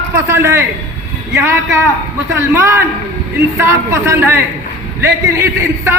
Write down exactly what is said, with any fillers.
पसंद है, यहाँ का मुसलमान इंसाफ पसंद है, लेकिन इस इंसाफ